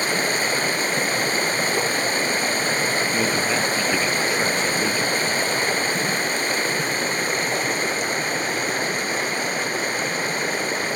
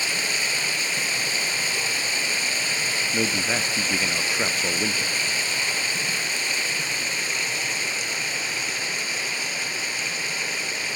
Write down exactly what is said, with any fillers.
Nobody left me giving out traps or looting.